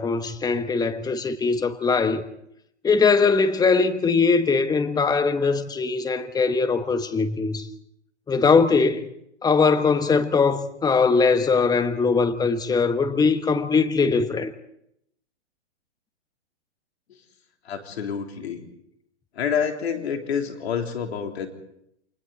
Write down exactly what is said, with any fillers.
constant electricity supply, it has uh, literally created entire industries and career opportunities. Without it, our concept of uh, leisure and global culture would be completely different. Absolutely. And I think it is also about it.